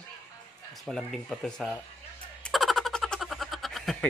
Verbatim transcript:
Mas malambing pa to sa